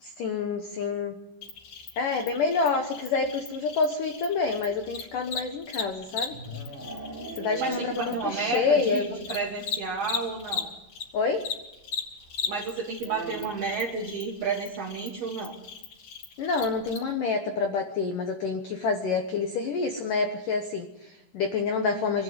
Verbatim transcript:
Sim, sim. É, bem melhor. Se quiser ir pro estúdio, eu posso ir também, mas eu tenho ficado mais em casa, sabe? Cidade Mas tem que bater uma meta cheia. de presencial ou não? Oi? Mas você tem que bater uma meta de ir presencialmente ou não? Não, eu não tenho uma meta pra bater, mas eu tenho que fazer aquele serviço, né? Porque assim, dependendo da forma de